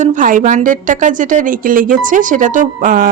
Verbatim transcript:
five hundred টাকা যেটা লেগেছে সেটা তো